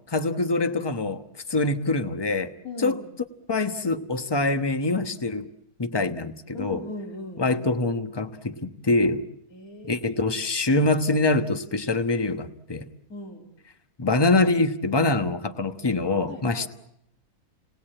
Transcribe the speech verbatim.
家族連れとかも普通に来るので、ちょうん。っとスパイス抑えめにはしてるみたいなんですけうんど、うんうん。割と本格的で、えっと、え週末になるとスペシャルメニューがあって、ー、うん。バナナリーフってバナナの葉っぱの大きいのを、まあ、はいはい。